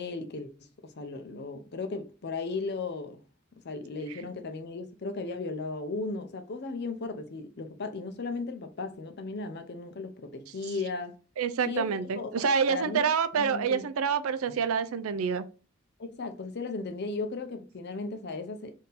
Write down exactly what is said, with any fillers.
él, y que, o sea, lo, lo- creo que por ahí lo, o sea, le dijeron que también ellos, creo que había violado a uno, o sea, cosas bien fuertes, y los papás, y no solamente el papá, sino también la mamá que nunca los protegía. Sí, yo Exactamente. digo, o O sea, sea, ella se para mí enteraba, pero ella se finalmente, enteraba, pero se hacía la desentendida. exacto, sí se las entendía, y yo creo que finalmente, o sea, esa se-